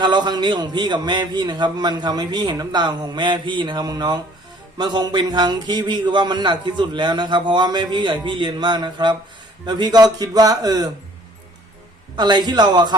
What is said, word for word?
ทะเลาะครั้งนี้ของพี่กับแม่พี่นะครับมันทำให้พี่เห็นน้ำตาของแม่พี่นะครับน้องๆมันคงเป็นครั้งที่พี่คือว่ามันหนักที่สุดแล้วนะครับเพราะว่าแม่พี่ใหญ่พี่เรียนมากนะครับแล้วพี่ก็คิดว่าเอออะไรที่เราอะ